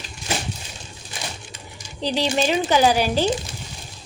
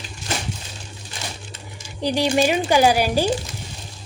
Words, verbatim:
ఇది maroon colour అండి.